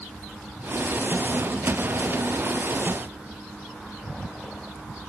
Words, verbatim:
(no speech)